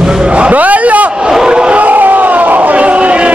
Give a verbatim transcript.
Bello!